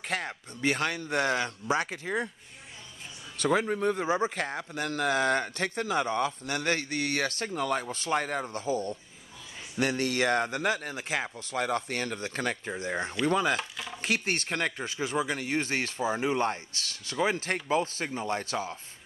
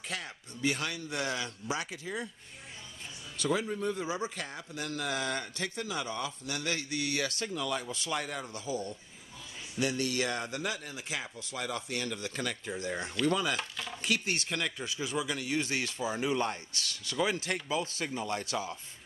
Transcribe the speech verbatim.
cap behind the bracket here. So go ahead and remove the rubber cap and then uh, take the nut off, and then the, the uh, signal light will slide out of the hole. And then the, uh, the nut and the cap will slide off the end of the connector there. We want to keep these connectors because we're going to use these for our new lights. So go ahead and take both signal lights off.